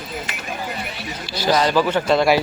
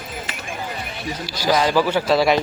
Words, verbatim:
बघू शकता आता काही